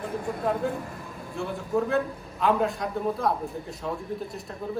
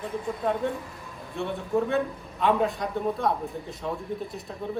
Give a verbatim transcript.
যোগাযোগ করতে পারবেন, যোগাযোগ করবেন। আমরা সাধ্যমতো আপনাদেরকে সহযোগিতার চেষ্টা করবেন।